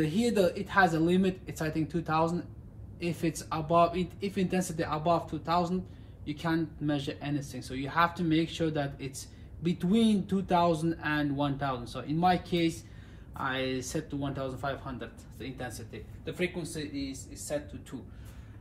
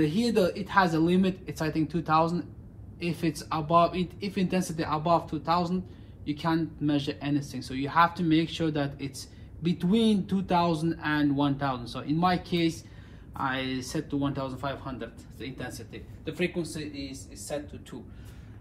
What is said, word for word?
Here the, it has a limit, it's I think two thousand. If it's above it, if intensity above two thousand, you can't measure anything. So you have to make sure that it's between two thousand and one thousand. So in my case, I set to one thousand five hundred the intensity. The frequency is, is set to two.